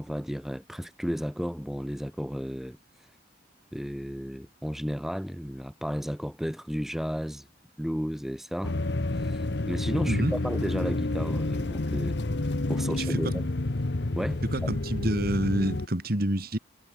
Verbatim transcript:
on va dire, euh, presque tous les accords. Bon, les accords euh, euh, en général, à part les accords peut-être du jazz, blues et ça. Mais sinon, je suis pas mal Mhm. déjà à la guitare. euh, donc, euh, pour Tu sortir fais de quoi, la... Ouais. tu fais quoi comme type de, comme type de musique?